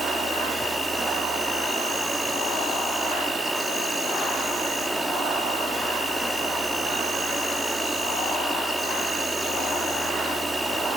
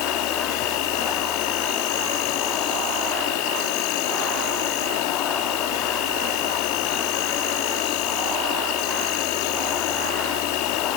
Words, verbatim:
(no speech)